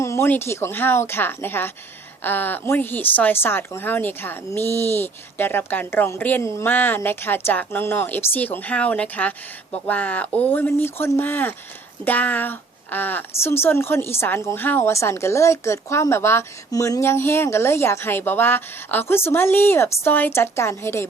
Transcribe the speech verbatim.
มูลนิธิของเฮาค่ะนะคะมูลนิธิซอยศาสตร์ของเฮานี่ค่ะมีได้รับการร้องเรียนมานะคะจากน้องๆ เอฟ ซี ของเฮานะคะบอกว่าโอ้ยมันมีคนมาด่าซุ่มซ่นคนอีสานของเฮาว่าสั่นก็เลยเกิดความแบบว่าเหมือนยังแห้งก็เลยอยากให้บอกว่าคุณสุมาลีแบบซอยจัดการให้ได้